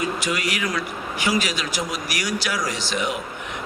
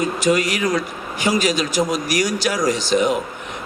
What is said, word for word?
저 이름을 형제들 전부 니은자로 했어요.